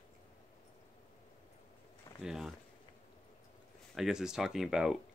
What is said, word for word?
Yeah. I guess it's talking about